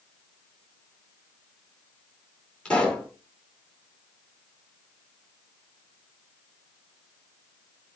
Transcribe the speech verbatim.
(no speech)